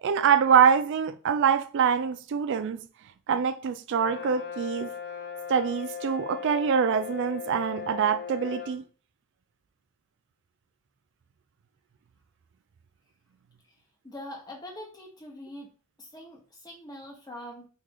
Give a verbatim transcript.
In advising a life planning students, connect historical keys studies to a career resilience and adaptability. The ability to read sing- signal from